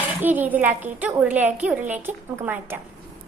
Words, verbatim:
ഈ രീതിയിലാക്കിയിട്ട് ഉരുളയാക്കി ഉരുളയാക്കി നമുക്ക് മാറ്റാം.